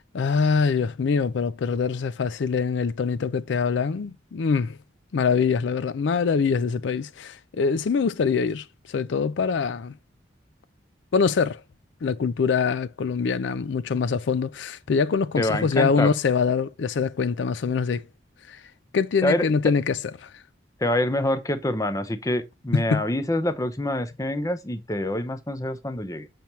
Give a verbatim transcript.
Ay, Dios mío, pero perderse fácil en el tonito que te hablan. mm, maravillas, la verdad, maravillas de ese país. Eh, sí me gustaría ir, sobre todo para conocer la cultura colombiana mucho más a fondo. Pero ya con los Te va a consejos ya uno encantar. se va a dar, ya se da cuenta más o menos de qué Te va a tiene, qué ir, no te, tiene que hacer. te va a ir mejor que a tu hermano, así que me avisas la próxima vez que vengas y te doy más consejos cuando llegue.